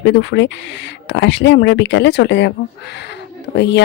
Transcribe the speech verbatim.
দুপুরে, তো আসলে আমরা বিকালে চলে যাব। তো এই